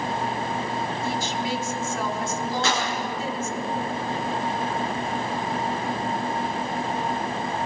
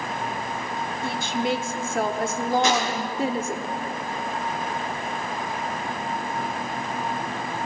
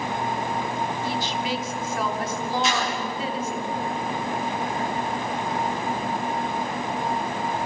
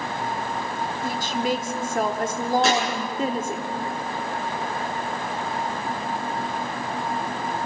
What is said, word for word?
Each makes itself as long and thin as it can.